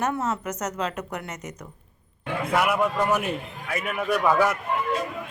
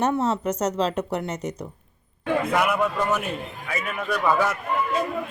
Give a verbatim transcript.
महाप्रसाद वाटप करण्यात येतो। सालाबाद प्रमाणे आयनानगर भागात